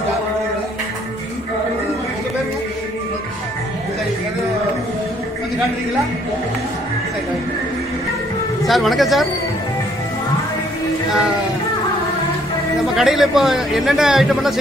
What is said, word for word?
Sir வணக்கம் sir. நம்ம கடையில் இப்போ என்னென்ன ஐட்டம் எல்லாம்